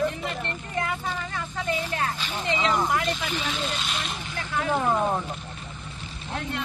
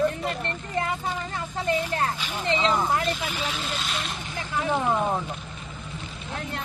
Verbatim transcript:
అసలు